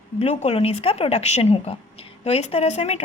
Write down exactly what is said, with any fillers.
Glue colonies का production होगा। तो इस तरह से हमें